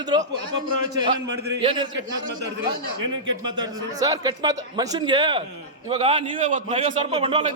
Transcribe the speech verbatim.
sir ಕೆಟ್ಟ ಮಾತು ಮನುಷ್ಯನ್ಗೆ ಇವಾಗ ನೀವೇ ಐವತ್ತು ಸಾವಿರ ರೂಪಾಯಿ ಬಂಡವಾಳ